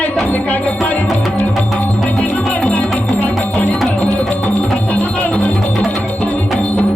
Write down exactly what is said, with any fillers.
पाणी